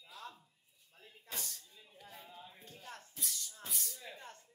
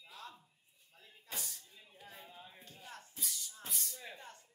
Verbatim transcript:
Balikitas. Balikitas.